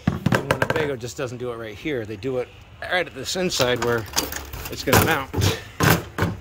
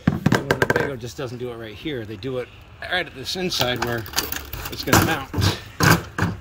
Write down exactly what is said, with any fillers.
And Winnebago just doesn't do it right here. They do it right at this inside where it's going to mount.